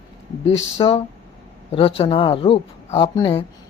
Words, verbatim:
विश्व रचना रूप। आपने